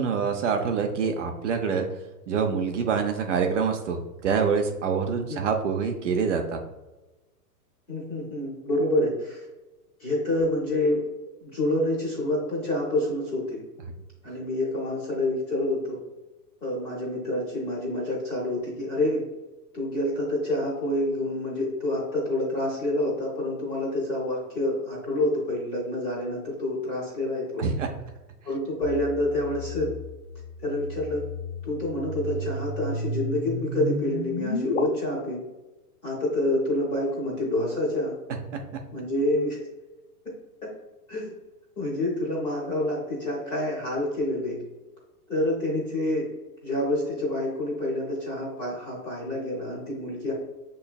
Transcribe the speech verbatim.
अ, असं आठवलं, की आपल्याकडं जेव्हा मुलगी पाहण्याचा कार्यक्रम असतो, त्यावेळेस आवर्जून चहा-पोहे केले जातात. हं, हं, हं. बरोबर आहे. हे तर म्हणजे जुळवण्याची सुरुवात पण चहापासूनच होते. आणि मी एका माणसाला विचारत होतो, अ, माझ्या मित्राची माझी मजाक चालू होती, की "अरे, तू गेलता तर चहा-पोहे घेऊन म्हणजे तो आत्ता थोडा त्रासलेला होता, परंतु मला त्याचं वाक्य आठवलं होतं पहिले लग्न झाल्यानंतर तो त्रासलेला आहे थोडा. परंतु पहिल्यांदा त्यावेळेस त्याला विचारलं, "तू तर म्हणत होता चहा तर अशी जिंदगीत मी कधी पिली नाही. मी अशी रोज चहा पिईन. आता तर तुला बायको म्हणते डोसा चहा." म्हणजे म्हणजे तुला मागावं लागते चहा. काय हाल केलेले. तर त्याने ते ज्यावेळेस त्याच्या बायकोने पहिल्यांदा चहा पा हा पाहायला गेला आणि ती मुलगी